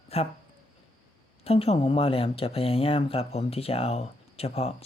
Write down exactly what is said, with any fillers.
ครับทั้งช่องของบ่าวแหลมจะพยายามครับผมที่จะเอาเฉพาะ